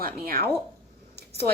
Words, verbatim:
let me out.